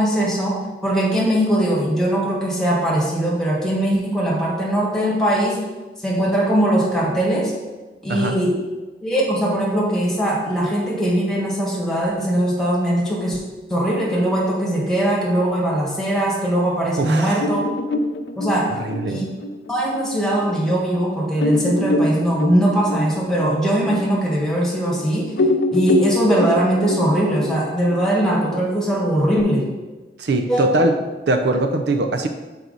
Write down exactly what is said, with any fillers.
es eso, porque aquí en México, digo, yo no creo que sea parecido, pero aquí en México, en la parte norte del país, se encuentran como los carteles Ajá. y, eh, o sea, por ejemplo, que esa, la gente que vive en esas ciudades, en esos estados, me han dicho que es horrible, que luego hay toques de queda, que luego hay balaceras, que luego aparece un Uf, muerto, o sea, horrible. y no es la ciudad donde yo vivo, porque en el centro del país no, no pasa eso, pero yo me imagino que debió haber sido así, y eso verdaderamente es horrible, o sea, de verdad el narcotráfico es algo horrible. Sí, total, de acuerdo contigo. Así